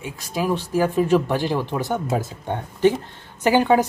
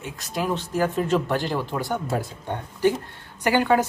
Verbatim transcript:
Extend हो सकती है, या फिर जो बजट है वो थोड़ा सा बढ़ सकता है। ठीक है, सेकंड कार्ड